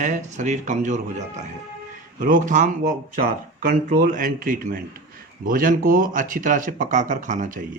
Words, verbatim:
है, शरीर कमज़ोर हो जाता है। रोकथाम व उपचार, कंट्रोल एंड ट्रीटमेंट। भोजन को अच्छी तरह से पकाकर खाना चाहिए।